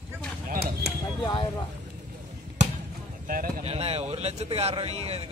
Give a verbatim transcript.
ஒரு லட்சத்துக்கு ஆறு